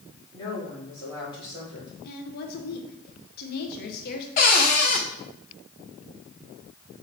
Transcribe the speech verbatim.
No one was allowed to suffer. And what's a leap? To nature, it scarcely...